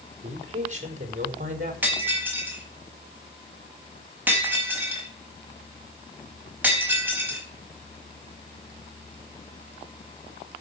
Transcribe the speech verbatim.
Be patient and you'll find out.